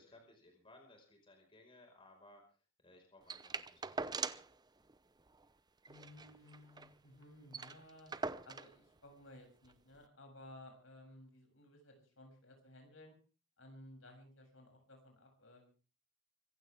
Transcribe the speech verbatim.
Es klappt jetzt irgendwann, das geht seine Gänge, aber, äh, ich brauche einfach noch 'n bisschen Geduld. Mhm, ja, also ich hungere jetzt nicht, ne? Aber, ähm, diese Ungewissheit ist schon schwer zu händeln. Ähm, da hängt ja schon auch davon ab, ähm